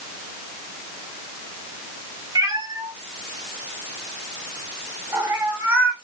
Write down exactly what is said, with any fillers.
(no speech)